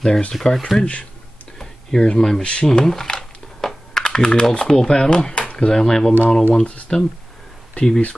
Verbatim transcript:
There's the cartridge. Here's my machine. Use the old school paddle because I only have a model one system. T V screen.